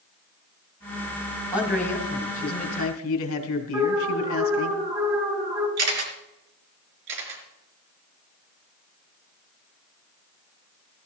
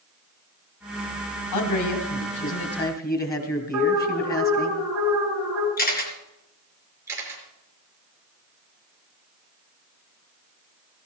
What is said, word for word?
Andrea, isn't it time for you to have your beer? She would ask angrily.